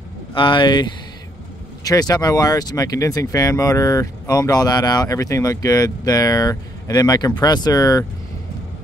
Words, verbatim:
I traced out my wires to my condensing fan motor, ohmed all that out. Everything looked good there. And then my compressor,